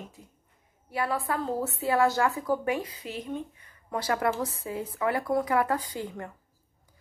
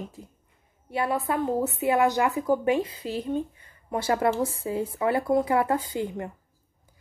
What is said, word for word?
E a nossa mousse, ela já ficou bem firme. Vou mostrar pra vocês. Olha como que ela tá firme, ó.